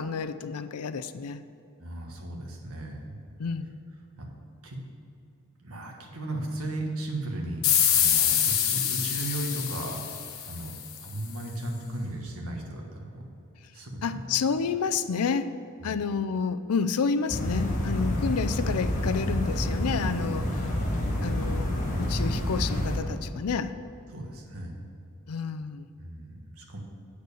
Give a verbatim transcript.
考えるとなんか嫌ですね。ああ、そうですね。うん。ま、けまあ、結局なんか普通にシンプルに、あの、宇宙宇宙寄りとか、あの、あんまりちゃんと訓練してない人だったらもう、すぐあ、にそう言いますね。あの、うん、そう言いますね。あの、訓練してから行かれるんですよね。あのあの、宇宙飛行士の方たちはね。そうですね。うん。うん、しかも